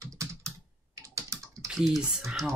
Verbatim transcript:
Please, how?